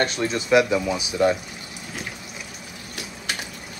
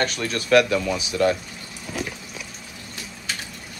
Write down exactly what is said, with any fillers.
Actually just fed them once today.